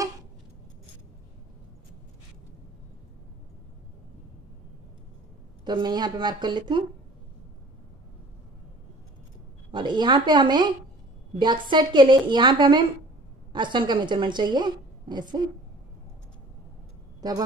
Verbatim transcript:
तो मैं यहाँ पे मार्क कर लेती हूँ। और यहाँ पे हमें बैक साइड के लिए यहाँ पे हमें आसन का मेजरमेंट चाहिए ऐसे। तब